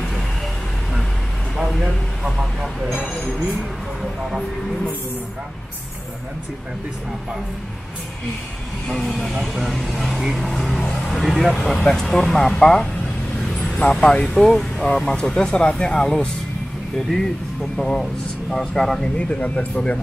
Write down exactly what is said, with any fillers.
Nah, kita lihat apakah bahan ini Toyota Rush ini menggunakan bahan sintetis apa. Nih, menggunakan bahan sintetis. Jadi dia bertekstur napa. Napa itu e, maksudnya seratnya halus. Jadi untuk e, sekarang ini dengan tekstur yang